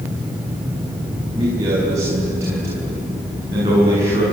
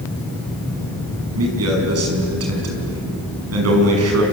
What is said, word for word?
Meet the others attentively, and only shrug